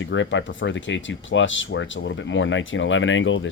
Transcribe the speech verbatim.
The grip, I prefer the K two Plus, where it's a little bit more nineteen eleven angle. This